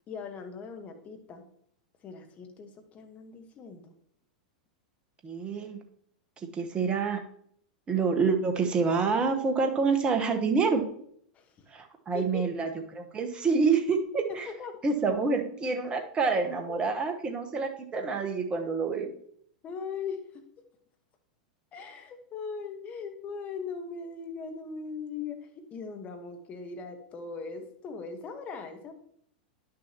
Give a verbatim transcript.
Y hablando de doña Tita, ¿será cierto eso que andan diciendo? ¿Qué? ¿Qué, qué será? Lo, lo, lo que se va a jugar con el jardinero. Ay, Mela, yo creo que sí. Esa mujer tiene una cara enamorada que no se la quita nadie cuando lo ve. Ay, ay, bueno, me diga, no me diga. ¿Y don Ramón qué dirá de todo esto? Él sabrá, él sabrá.